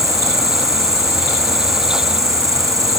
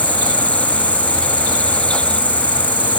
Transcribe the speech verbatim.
(no speech)